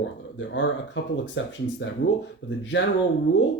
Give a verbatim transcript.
There are a couple exceptions to that rule, but the general rule